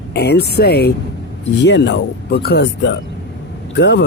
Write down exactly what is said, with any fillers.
and say, you know, because the government